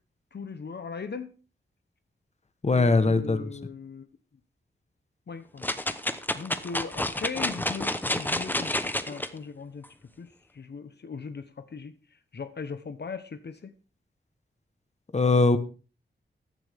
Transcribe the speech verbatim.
Tous les joueurs. Raiden? Ouais, Raiden aussi. Euh... Oui, voilà. Donc euh, après, j'ai joué, euh, quand j'ai grandi un petit peu plus, j'ai joué aussi aux jeux de stratégie, genre Age of Empires sur le P C. Euh,